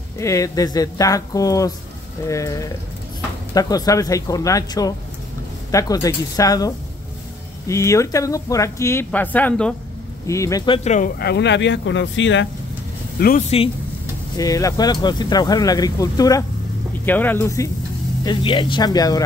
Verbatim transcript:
eh, desde tacos, eh, tacos, sabes, ahí con nacho, tacos de guisado. Y ahorita vengo por aquí pasando y me encuentro a una vieja conocida, Lucy, eh, la cual conocí trabajar en la agricultura, y que ahora Lucy es bien chambeadora.